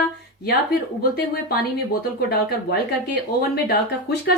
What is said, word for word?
या फिर उबलते हुए पानी में बोतल को डालकर बॉईल करके ओवन में डालकर खुश कर